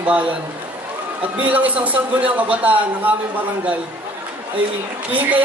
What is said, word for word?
bayan. At bilang isang sangguniang kabataan ng aming barangay, ay hihintay